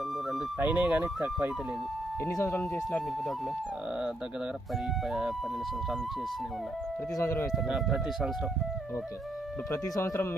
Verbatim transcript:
రెండు రెండు పైన కానీ తక్కువ అయితే లేదు. ఎన్ని సంవత్సరాల నుంచి చేస్తున్నారు మిరప తోటలో? దగ్గర దగ్గర పది పన్నెండు సంవత్సరాల నుంచి చేస్తూనే ఉన్నా. ప్రతి సంవత్సరం వేస్తారు? ప్రతి సంవత్సరం. ఓకే. ఇప్పుడు ప్రతి సంవత్సరం